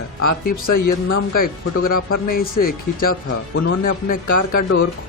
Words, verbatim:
आतिफ सैयद नाम का एक फोटोग्राफर ने इसे खींचा था। उन्होंने अपने कार का डोर